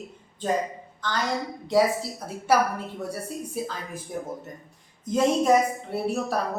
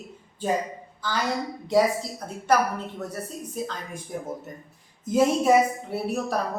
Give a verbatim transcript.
जो है ion gas की अधिकता होने की वजह से इसे आयनोस्फीयर बोलते हैं। यही गैस रेडियो तरंगों